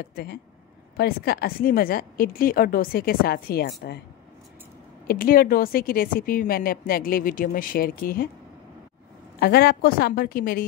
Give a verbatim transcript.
सकते हैं, पर इसका असली मज़ा इडली और डोसे के साथ ही आता है। इडली और डोसे की रेसिपी भी मैंने अपने अगले वीडियो में शेयर की है। अगर आपको सांभर की मेरी